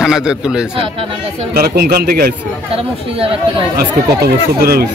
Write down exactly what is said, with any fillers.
থানাতে তুলে এসেছেন। তারা কোনখান থেকে আসছে? তারা মুর্শিদাবাদ থেকে আসছে। আজকে কত বছর ধরে